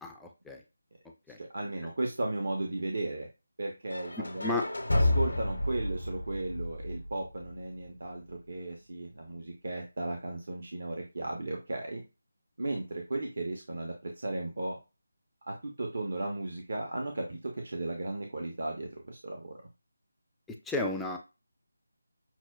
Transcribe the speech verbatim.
Ah, okay, Ehm, okay. cioè almeno questo a mio modo di vedere, perché i Ma fondamentali ascoltano quello e solo quello, e il pop non è nient'altro che sì, la musichetta, la canzoncina orecchiabile, okay, mentre quelli che riescono ad apprezzare un po' a tutto tondo la musica, hanno capito che c'è della grande qualità dietro questo lavoro. E c'è una